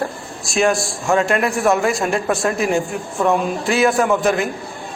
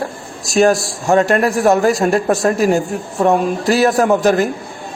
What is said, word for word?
She has her attendance is always one hundred percent in every from three years I am observing.